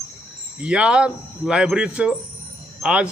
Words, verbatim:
या लायब्ररीचं आज